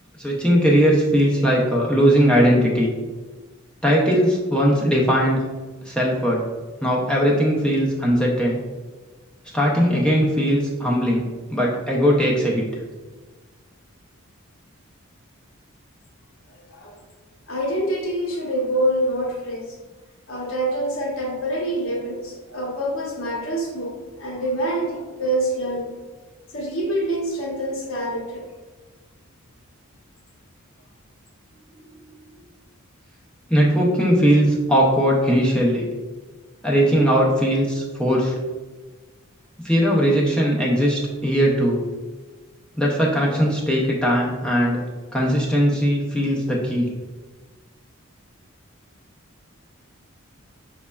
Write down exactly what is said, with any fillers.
Switching careers feels like uh, losing identity. Titles once defined self worth. Now everything feels uncertain. Starting again feels humbling, but ego takes a hit. Identity should evolve, not freeze. Our titles are temporary labels, our purpose matters more, and humanity feels learning. So rebuilding strengthens character. Networking feels awkward initially. Reaching out feels forced. Fear of rejection exists here too. That's why connections take time and consistency feels the key.